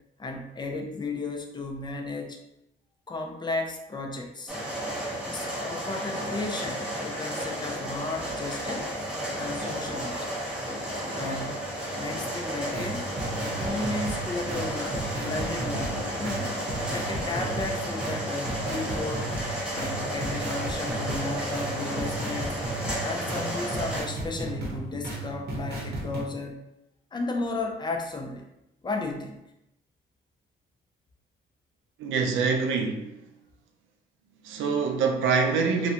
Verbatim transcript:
and edit videos to manage complex projects. It's content creation becomes a kind of not just a construction. And next thing again, online skill learning. Like a tablet with a keyboard, animation, remote activities, and some use of especially to desktop like a browser and the more on ads only. What do you think? Yes, I agree. So the primary